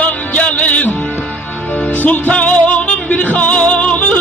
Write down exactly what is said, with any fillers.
Gelin sultanım bir hanım